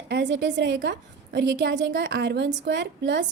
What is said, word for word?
as it is रहेगा और ये क्या आ जाएगा आर वन स्क्वायर प्लस